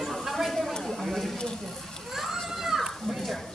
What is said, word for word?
I'm right there with you. I'm right there with you. Right here.